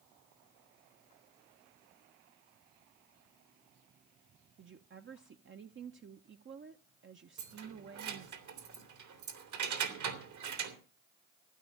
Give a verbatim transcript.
Did you ever see anything to equal it as you steam away?